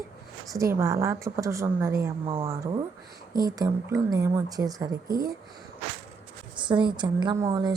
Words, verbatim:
శ్రీ బాలా త్రిపుర సుందరి అమ్మవారు. ఈ temple name వచ్చేసరికి శ్రీ చంద్రమౌళి